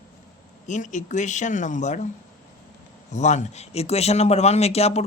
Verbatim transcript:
in equation number one, equation number one में क्या put